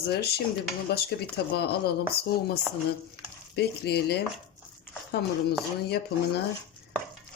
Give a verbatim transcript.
Hazır. Şimdi bunu başka bir tabağa alalım. Soğumasını bekleyelim. Hamurumuzun yapımına